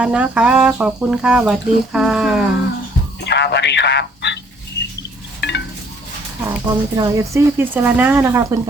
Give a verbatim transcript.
นะคะขอบคุณค่ะสวัสดีค่ะครับสวัสดีครับค่ะพอมีพี่น้องเอฟซีพิจารณานะคะเพิ่น